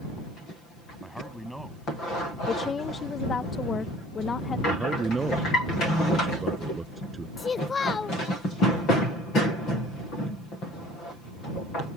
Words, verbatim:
I hardly know. The chain she was about to work would not have... I hardly know what she's about to look to. She's close!